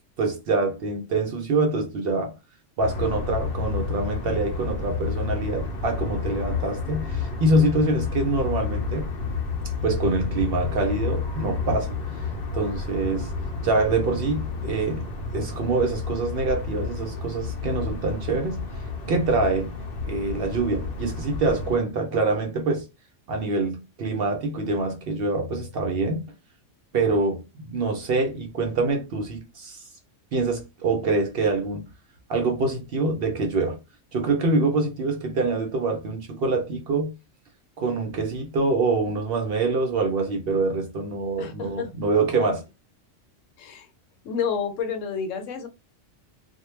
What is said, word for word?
pues ya te, te ensució, entonces tú ya vas con otra, con otra mentalidad y con otra personalidad a cómo te levantaste. Y son situaciones que normalmente, pues con el clima cálido no pasa. Entonces, ya de por sí, eh, es como esas cosas negativas, esas cosas que no son tan chéveres, que trae eh, la lluvia. Y es que si te das cuenta, claramente, pues a nivel climático y demás, que llueva, pues está bien, pero no sé, y cuéntame tú si s- piensas o crees que hay algún, algo positivo de que llueva. Yo creo que lo único positivo es que te añade tomarte un chocolatico con un quesito o unos masmelos o algo así, pero de resto no, no, no veo qué más. No, pero no digas eso.